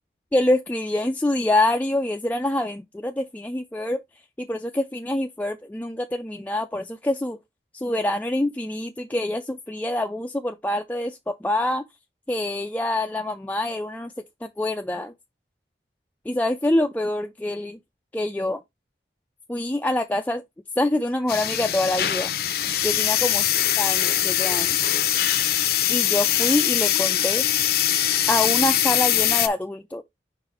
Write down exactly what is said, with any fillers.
que lo escribía en su diario y esas eran las aventuras de Phineas y Ferb y por eso es que Phineas y Ferb nunca terminaba, por eso es que su, su verano era infinito y que ella sufría de abuso por parte de su papá, que ella, la mamá, era una no sé qué, ¿te acuerdas? Y ¿sabes qué es lo peor, Kelly? Que yo fui a la casa, sabes que tengo una mejor amiga toda la vida, yo tenía como seis años, siete años, y yo fui y le conté a una sala llena de adultos